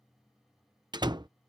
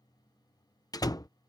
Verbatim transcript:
(no speech)